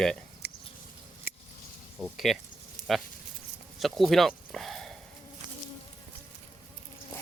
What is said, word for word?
โอเคไปสักครู่พี่น้อง